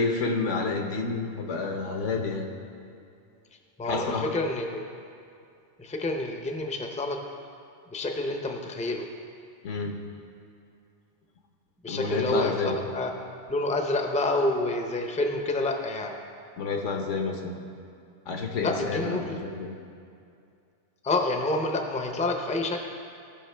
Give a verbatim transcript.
فيلم علاء الدين وبقى على الهادي يعني. ما هو هسمعه. الفكرة ان الفكرة ان الجن مش هيطلع لك بالشكل اللي انت متخيله، امم امال بالشكل اللي هو هيطلع هيطلع ازاي؟ لك بقى لونه ازرق بقى وزي الفيلم كده، لا يعني. امال هيطلع ازاي مثلا؟ على شكل لا، الجن انسان او على ممكن، شكل اه يعني هو لا، ما هيطلع لك في اي شكل.